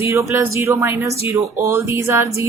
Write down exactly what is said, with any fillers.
zero plus zero minus zero, all these are zero.